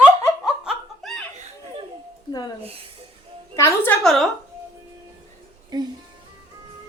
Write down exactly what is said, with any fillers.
না না কানুচা করো